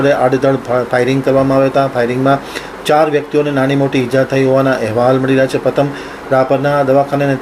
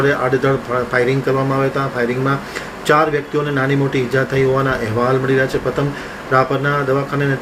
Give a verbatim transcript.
આડેધડ ફાયરિંગ કરવામાં આવ્યા હતા। ફાયરિંગમાં ચાર વ્યક્તિઓને નાની મોટી ઈજા થઈ હોવાના અહેવાલ મળી રહ્યા છે। પ્રથમ રાપરના દવાખાને